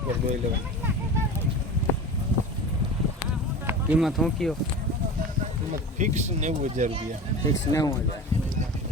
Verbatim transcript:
જોઈ લેવા કિંમત શું કયો? કિંમત ફિક્સ નેવું હજાર રૂપિયા. ફિક્સ નેવું હજાર.